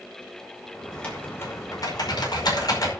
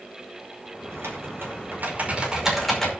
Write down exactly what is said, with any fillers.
(no speech)